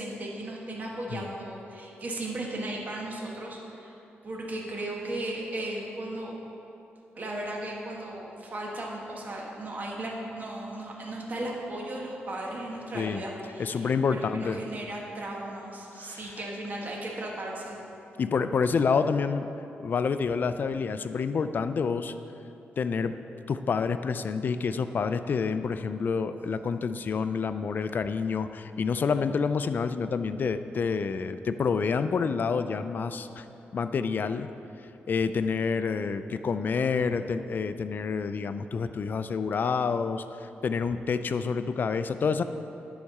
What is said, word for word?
que nos estén apoyando, que siempre estén ahí para nosotros, porque creo que eh, cuando, la verdad que cuando falta, o sea, no, hay la, no, no, no está el apoyo de los padres en nuestra sí, vida, es súper importante. Genera traumas, sí, que al final hay que tratarse. Y por, por ese lado también va lo que te digo, la estabilidad. Es súper importante vos tener tus padres presentes y que esos padres te den, por ejemplo, la contención, el amor, el cariño, y no solamente lo emocional, sino también te, te, te provean por el lado ya más material, eh, tener eh, que comer, te, eh, tener, digamos, tus estudios asegurados, tener un techo sobre tu cabeza, todas esas